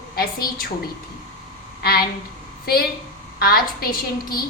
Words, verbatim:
ऐसे ही छोड़ी थी। एंड फिर आज पेशेंट की